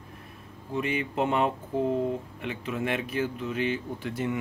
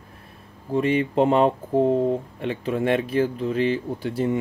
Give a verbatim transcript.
гори по-малко електроенергия дори от един